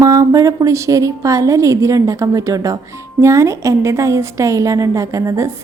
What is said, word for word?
മാമ്പഴ പുളിശ്ശേരി പല രീതിയിൽ ഉണ്ടാക്കാൻ പറ്റും കേട്ടോ. ഞാൻ എൻ്റേതായ സ്റ്റൈലാണ് ഉണ്ടാക്കുന്നത്.